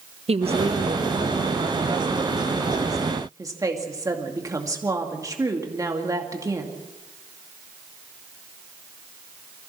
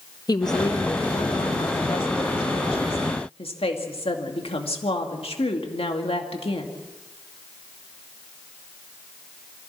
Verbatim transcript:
He was His face had suddenly become suave and shrewd, and now he laughed again.